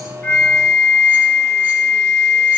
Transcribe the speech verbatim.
(no speech)